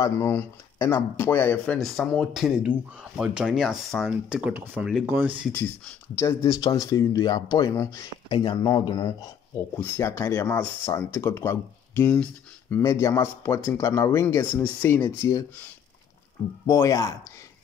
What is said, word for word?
no and a boy your friend Samuel Tenedu or joining a son take out from Lagos cities just this transfer window your boy no and your nod no or could see a kind of mass son take out against Media Sporting Club now Rangers no saying it here boy